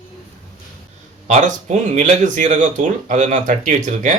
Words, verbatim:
அரை ஸ்பூன் மிளகு சீரகத்தூள், அதை நான் தட்டி வச்சுருக்கேன்.